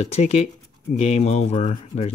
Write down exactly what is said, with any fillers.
The ticket, game over. There's